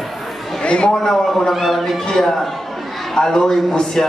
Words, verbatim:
Nimeona wako nalalamikia Aloy kuhusiana